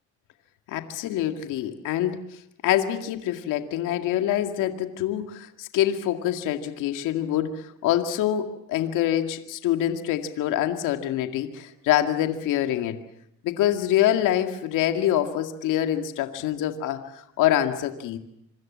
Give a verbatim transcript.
Absolutely. And as we keep reflecting, I realize that the true skill focused education would also encourage students to explore uncertainty rather than fearing it. Because real life rarely offers clear instructions of uh, or answer key.